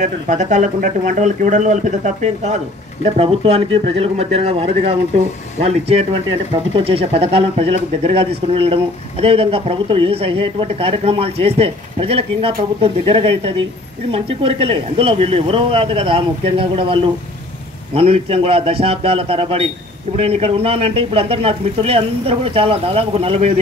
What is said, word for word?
పథకాలకు ఉన్నటువంటి వాళ్ళకి ఇవ్వడంలో వాళ్ళు పెద్ద తప్పేం కాదు. అంటే ప్రభుత్వానికి ప్రజలకు మధ్యగా వారధిగా ఉంటూ వాళ్ళు ఇచ్చేటువంటి అంటే ప్రభుత్వం చేసే పథకాలను ప్రజలకు దగ్గరగా తీసుకుని వెళ్ళడము, అదేవిధంగా ప్రభుత్వం ఏ అయ్యేటువంటి కార్యక్రమాలు చేస్తే ప్రజలకు ఇంకా ప్రభుత్వం దగ్గరగా అవుతుంది. ఇది మంచి కోరికలే. అందులో వీళ్ళు ఎవరో కాదు కదా, ముఖ్యంగా కూడా వాళ్ళు అనునిత్యం కూడా దశాబ్దాల తరబడి ఇప్పుడు నేను ఇక్కడ ఉన్నానంటే ఇప్పుడు అందరూ నాకు మిత్రులే, అందరూ కూడా చాలా దాదాపు ఒక నలభై